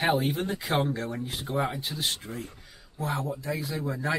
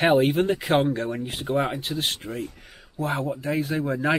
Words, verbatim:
Hell, even the Congo, when you used to go out into the street, wow, what days they were. Night